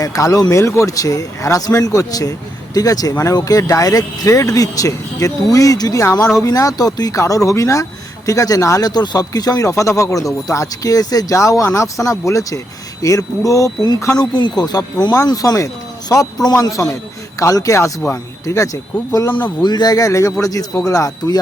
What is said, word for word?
কালো মেল করছে, হ্যারাসমেন্ট করছে, ঠিক আছে, মানে ওকে ডাইরেক্ট থ্রেট দিচ্ছে যে তুই যদি আমার হবি না তো তুই কারোর হবি না, ঠিক আছে, নাহলে তোর সব কিছু আমি রফা দফা করে দেবো। তো আজকে এসে যা ও আনাপ সানাপ বলেছে এর পুরো পুঙ্খানুপুঙ্খ সব প্রমাণ সমেত সব প্রমাণ সমেত কালকে আসবো আমি, ঠিক আছে। খুব বললাম না ভুল জায়গায় লেগে পড়েছিস পগলা তুই।